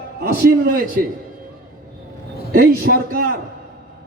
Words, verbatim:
আসীন রয়েছে। এই সরকার